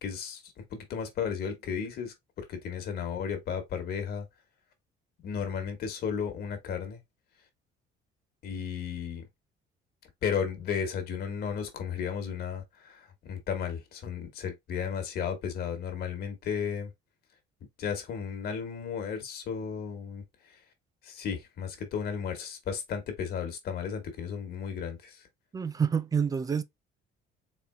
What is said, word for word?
que es un poquito más parecido al que dices, porque tiene zanahoria, papa, arveja, normalmente solo una carne. Y... pero de desayuno no nos comeríamos una, un tamal, son, sería demasiado pesado. Normalmente ya es como un almuerzo, un- sí, más que todo un almuerzo, es bastante pesado. Los tamales antioqueños son muy grandes. Entonces,